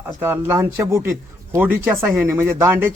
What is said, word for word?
आता लहानशा बोटीत होडीच्या साह्याने म्हणजे दांडे